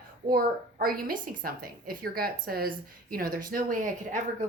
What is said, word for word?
Or are you missing something? If your gut says, you know, there's no way I could ever go